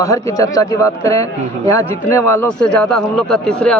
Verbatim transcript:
बाहर की चर्चा की बात करें, यहाँ जीतने वालों से ज़्यादा हम लोग का तीसरे